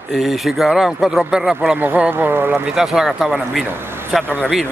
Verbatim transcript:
Y si quedaban cuatro perras, pues a lo mejor pues, la mitad se la gastaban en vino, chatos de vino.